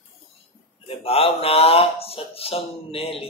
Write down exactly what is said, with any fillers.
અને ભાવના સત્સંગને લીધે